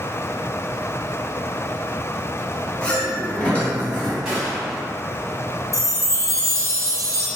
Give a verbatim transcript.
(no speech)